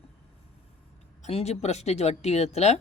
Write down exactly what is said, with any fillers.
அஞ்சு பர்சன்டேஜ் வட்டி விகிதத்தில்